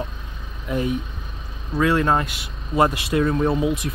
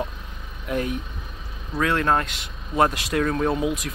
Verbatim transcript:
a really nice leather steering wheel, multi